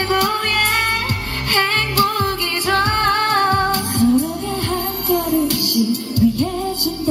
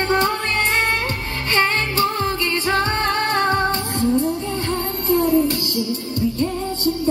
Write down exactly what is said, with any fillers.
행복이죠. 서로가 한 걸음씩 위해 준다.